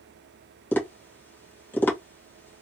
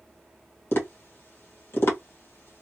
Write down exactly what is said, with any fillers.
(no speech)